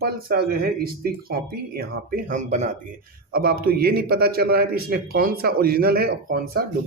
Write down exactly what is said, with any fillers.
Simple सा जो है इसकी कॉपी यहाँ पे हम बना दिए। अब आपको ये नहीं पता चल रहा है कि इसमें कौन सा ओरिजिनल है और कौन सा